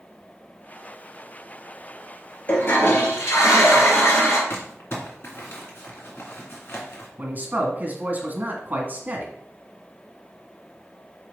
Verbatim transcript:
When he spoke, his voice was not quite steady.